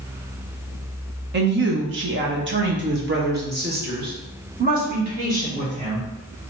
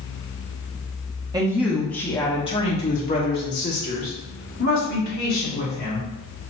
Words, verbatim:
And you," she added, turning to his brothers and sisters, "must be patient with him.